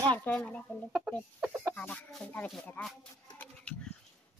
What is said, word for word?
Yan, sure, mana, ada, ada, ada.